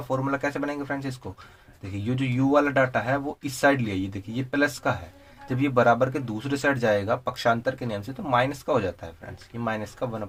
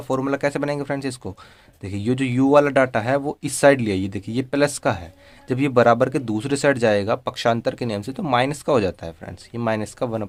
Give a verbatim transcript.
formula कैसे बनाएंगे friends इसको, देखिए ये जो u वाला डाटा है वो इस साइड ले आइए, देखिए ये प्लस का है, जब ये बराबर के दूसरे साइड जाएगा पक्षांतर के नियम से तो माइनस का हो जाता है फ्रेंड्स, ये माइनस का वन